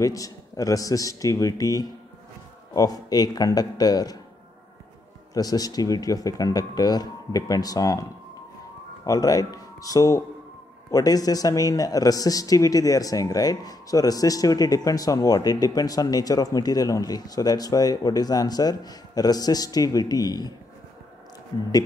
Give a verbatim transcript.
which resistivity of a conductor resistivity of a conductor depends on. All right, so what is this? I mean, resistivity they are saying, right? So resistivity depends on what? It depends on nature of material only. So that's why what is the answer? Resistivity depends